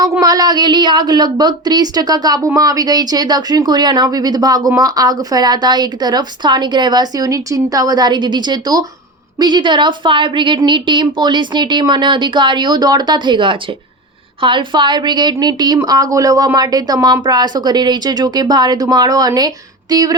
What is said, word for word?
માં લાગેલી આગ લગભગ ત્રીસ ટકા કાબૂમાં આવી ગઈ છે. દક્ષિણ કોરિયાના વિવિધ ભાગોમાં આગ ફેલાતા એક તરફ સ્થાનિક રહેવાસીઓની ચિંતા વધારી દીધી છે, તો બીજી તરફ ફાયર બ્રિગેડની ટીમ, પોલીસની ટીમ અને અધિકારીઓ દોડતા થઈ ગયા છે. હાલ ફાયર બ્રિગેડની ટીમ આગ ઓલવવા માટે તમામ પ્રયાસો કરી રહી છે. જો કે ભારે ધુમાડો અને તીવ્ર